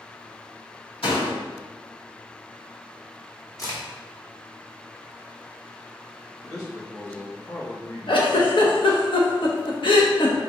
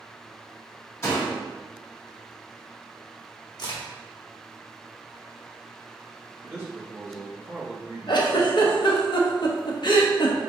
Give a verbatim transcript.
This proposal probably